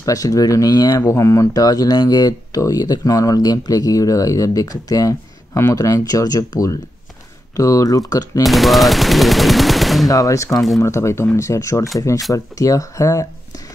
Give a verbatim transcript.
Special video नहीं है, वो हम मोन्टाज लेंगे। तो ये तक नॉर्मल गेम प्ले की वीडियो है, इधर देख सकते हैं। हम उतरे हैं जॉर्जो पूल। तो लूट करने के बाद लावारिस कहाँ घूम रहा था भाई, तो हमने इसे हेडशॉट से फिनिश कर दिया है।